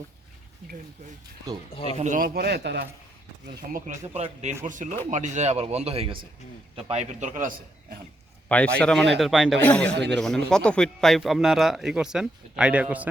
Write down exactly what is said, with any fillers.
তো এখানে জমার পরে তারা সম্মুখীন হয়েছে, পরে ড্রেন করছিল, মাটি যায় আবার বন্ধ হয়ে গেছে। এটা পাইপের দরকার আছে এখন। পাইপ ছাড়া মানে এটার পানিটা কোন অবস্থায় বের হবে? কত ফুট পাইপ আপনারা ই করছেন, আইডিয়া করছেন?